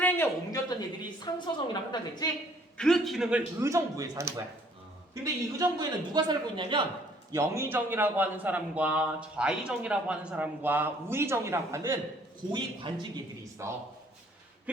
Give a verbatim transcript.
실행에 옮겼던 얘들이 상수성이라고 한다 그랬지? 그 기능을 의정부에서 하는 거야. 근데 이 의정부에는 누가 살고 있냐면 영의정이라고 하는 사람과 좌의정이라고 하는 사람과 우의정이라고 하는 고위 관직이들이 있어.